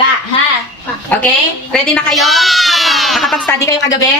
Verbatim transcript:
Ha? Okay? Ready na kayo? Nakapag-study kayo kagabi?